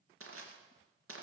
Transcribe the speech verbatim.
(no speech)